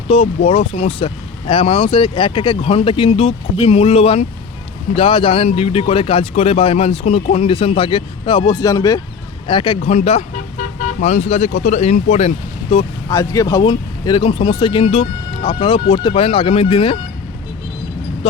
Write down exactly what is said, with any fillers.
তো বড় সমস্যা। মানুষের এক এক ঘন্টা কিন্তু খুবই মূল্যবান। যারা জানেন ডিউটি করে কাজ করে বা এমার্জেন্সি কোনো কন্ডিশন থাকে তারা অবশ্যই জানবে এক এক ঘন্টা মানুষের কাছে কতটা ইম্পর্টেন্ট। তো আজকে ভাবুন এরকম সমস্যায় কিন্তু আপনারাও পড়তে পারেন আগামী দিনে। তো